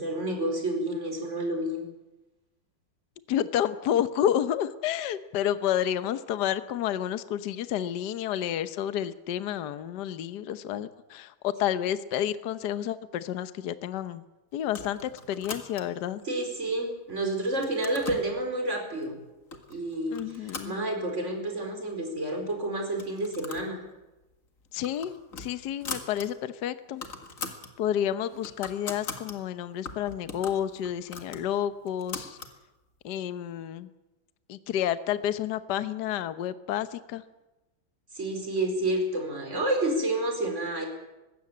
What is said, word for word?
hacer un negocio bien, eso no es lo mío. Yo tampoco, pero podríamos tomar como algunos cursillos en línea o leer sobre el tema, unos libros o algo. O tal vez pedir consejos a personas que ya tengan sí, bastante experiencia, ¿verdad? Sí, sí, nosotros al final aprendemos muy rápido. Y, Ujú. mae, ¿por qué no empezamos a investigar un poco más el fin de semana? Sí, sí, sí, me parece perfecto. Podríamos buscar ideas como de nombres para el negocio, diseñar logos, em, y crear tal vez una página web básica. Sí, sí, es cierto, mae. Ay, estoy emocionada.